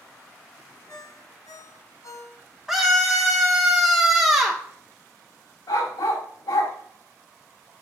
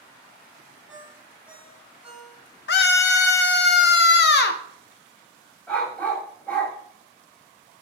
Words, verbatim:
(no speech)